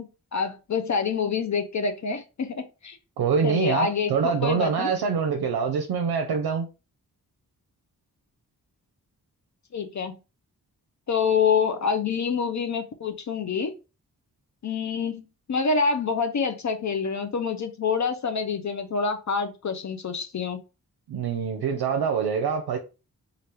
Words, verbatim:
आप सारी मूवीज देख के रखे हैं। कोई नहीं, चलिए आप आगे थोड़ा कोई ढूंढो ना, बात नहीं। ऐसा ढूंढ के लाओ जिसमें मैं अटक जाऊं। ठीक है, तो अगली मूवी मैं पूछूंगी। हम्म, मगर आप बहुत ही अच्छा खेल रहे हो तो मुझे थोड़ा समय दीजिए, मैं थोड़ा हार्ड क्वेश्चन सोचती हूँ। नहीं फिर ज्यादा हो जाएगा आप।